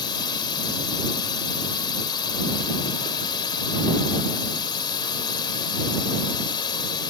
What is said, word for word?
(no speech)